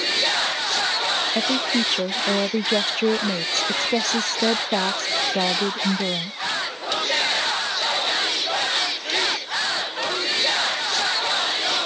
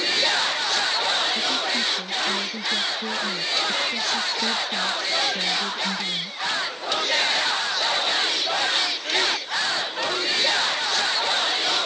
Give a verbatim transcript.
Every feature or every gesture it makes expresses steadfast, dogged endurance.